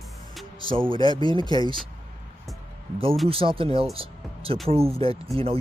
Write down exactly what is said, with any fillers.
So with that being the case, go do something else to prove that, you know,